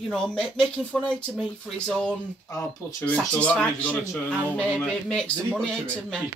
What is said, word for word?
you know, ma making fun out of me for his own I'll put you in, satisfaction so that means you're gonna turn and over, maybe make some money out of me.